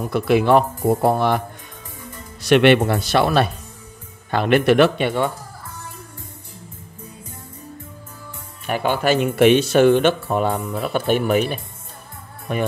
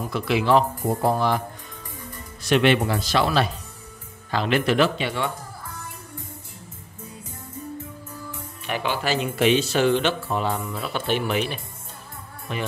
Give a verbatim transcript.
cực kỳ ngon của con xê vê một nghìn sáu trăm này, hàng đến từ Đức nha các bác. Đây có thấy những kỹ sư Đức họ làm rất là tỉ mỉ này.